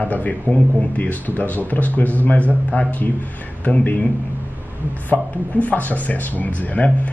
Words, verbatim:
nada a ver com o contexto das outras coisas, mas está aqui também com fácil acesso, vamos dizer, né?